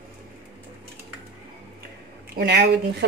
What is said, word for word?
ونعاود نخلط